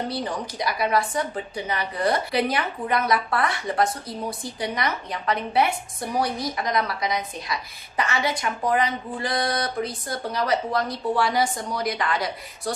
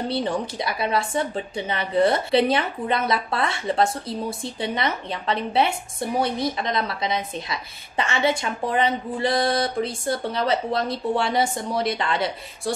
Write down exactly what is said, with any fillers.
minum, kita akan rasa bertenaga, kenyang, kurang lapar, lepas tu emosi tenang. Yang paling best, semua ini adalah makanan sihat. Tak ada campuran gula, perisa, pengawet, pewangi, pewarna, semua dia tak ada. So